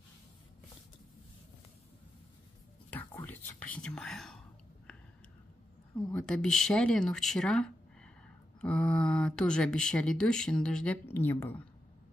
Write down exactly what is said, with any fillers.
Так, улицу поснимаю. Вот, обещали, но вчера э, тоже обещали дождь, но дождя не было.